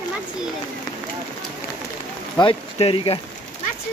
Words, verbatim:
はい、チテリが。